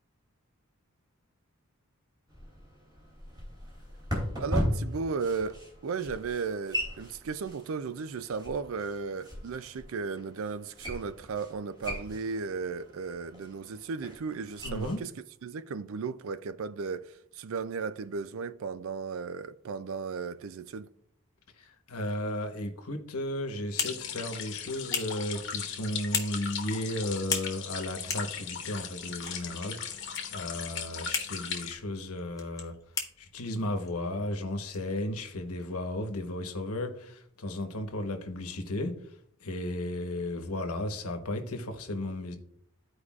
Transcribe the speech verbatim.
Alors Thibaut, euh, ouais, j'avais euh, une petite question pour toi aujourd'hui. Je veux savoir, euh, là, je sais que notre dernière discussion, on a, tra- on a parlé euh, euh, de nos études et tout, et je veux savoir Mhm. qu'est-ce que tu faisais comme boulot pour être capable de subvenir à tes besoins pendant, euh, pendant euh, tes études. Euh, écoute, euh, j'essaie de faire des choses euh, qui sont liées euh, à la créativité en fait, de général. Euh, je fais des choses, euh, j'utilise ma voix, j'enseigne, je fais des voix off, des voice-over, de temps en temps pour de la publicité. Et voilà, ça n'a pas été forcément mes